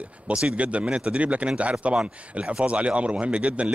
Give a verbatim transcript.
بسيط جدا من التدريب، لكن انت عارف طبعا الحفاظ عليه امر مهم جدا.